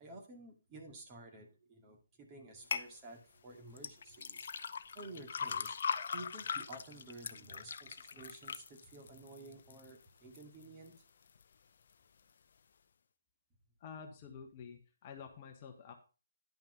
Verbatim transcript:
I often even started, you know, keeping a spare set for emergencies. So in your case, do you think you often learn the most from situations that feel annoying or inconvenient? Absolutely. I lock myself up